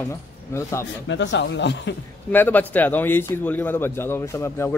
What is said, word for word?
ना मैं तो सांप मैं तो सांप लाऊं मैं तो बचते आता हूँ, यही चीज़ बोल के मैं तो बच जाता हूँ, हमेशा मैं अपने आप को